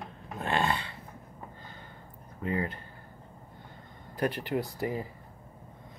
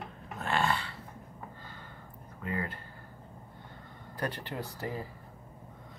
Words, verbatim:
Ah, weird. Touch it to a stinger.